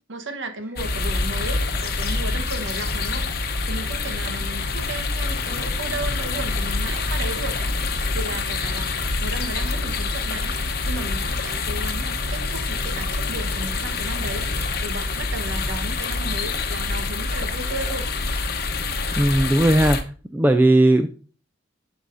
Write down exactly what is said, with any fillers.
Mùa xuân là cái mùa của đổi mới ấy, là cái mùa tăng cường nảy lọc nấm ấy, thì mình không thể nào mà mình thích cái, ơ, cái nỗi cô đơn, nỗi buồn của mình mãi qua đấy được. Dù là kể cả là mùa đông nó đang giúp mình trấn trọng mạnh, nhưng mà mình cũng phải cố gắng là kết thúc những cái cảm xúc buồn của mình trong cái năm đấy, để bạn bắt đầu là đón cái năm mới thật là hào hứng và vui tươi thôi. Ừm, đúng rồi ha. Bởi vì